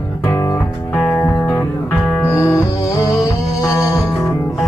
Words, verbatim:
(no speech)